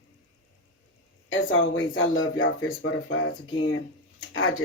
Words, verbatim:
As always, I love y'all, Fierce Butterflies. Again, I just